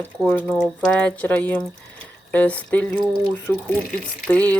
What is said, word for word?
кожного вечора їм стелю, суху підстилку.